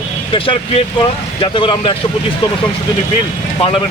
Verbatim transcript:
pressure create করা যাতে করে আমরা একশো পঁচিশতম সংশোধনী বিল পার্লামেন্ট